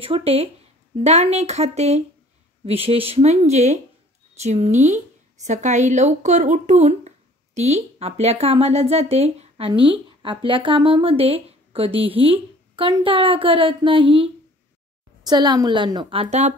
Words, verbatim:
छोटे दाणे खाते। विशेष म्हणजे चिमणी सकाळी लवकर उठून ती आपल्या कामाला जाते आणि आपल्या कामामध्ये कधीही कंटाळा करत नाही। चला मुलांनो, आता